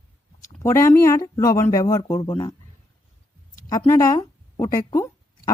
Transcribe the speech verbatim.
পরে আমি আর লবণ ব্যবহার করব না। আপনারা ওটা একটু